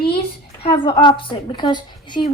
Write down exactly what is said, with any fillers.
These have the opposite because if you